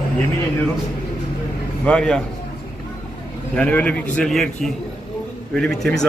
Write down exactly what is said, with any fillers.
Yemin ediyorum var ya, yani öyle bir güzel yer ki, öyle bir temiz